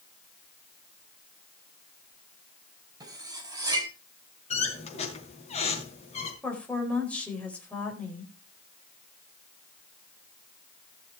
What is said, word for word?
For four months she has fought me.